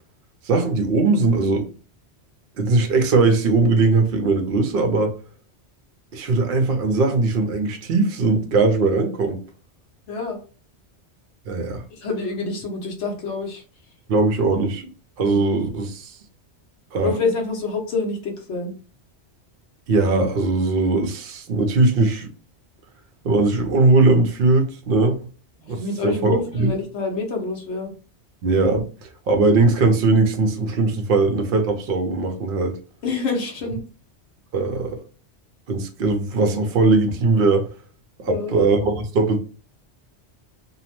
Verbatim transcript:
Sachen, die oben sind, also jetzt nicht extra, weil ich sie oben gelegen habe wegen meiner Größe, aber ich würde einfach an Sachen, die schon eigentlich tief sind, gar nicht mehr rankommen. Ja, Naja, das haben die irgendwie nicht so gut durchdacht, glaube ich. glaube ich auch nicht. Also, das, Oder ach, vielleicht einfach so Hauptsache nicht dick sein. ja, also so ist natürlich nicht, wenn man sich unwohl damit fühlt, ne? Ich würde Das mich jetzt ist auch ja nicht voll wohlfühlen, wenn okay. ich einen halben Meter groß wäre. Ja, aber allerdings kannst du wenigstens im schlimmsten Fall eine Fettabsaugung machen halt. Ja, stimmt. Äh, wenn's, also was auch voll legitim wäre, ab Ja. äh, man ist doppelt